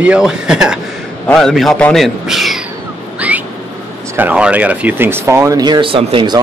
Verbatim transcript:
Yo, alright, let me hop on in. It's kind of hard. I got a few things falling in here, some things aren't.